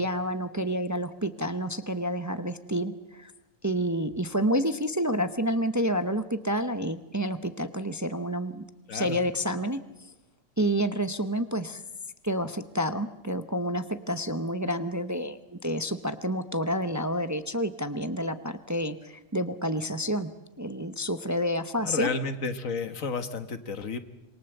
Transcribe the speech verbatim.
no quería ir al hospital, no se quería dejar vestir. Y, y fue muy difícil lograr finalmente llevarlo al hospital. Ahí en el hospital pues le hicieron una serie Claro. de exámenes y en resumen pues quedó afectado, quedó con una afectación muy grande de, de su parte motora del lado derecho y también de la parte de vocalización. Él sufre de afasia. Realmente fue fue bastante terrible.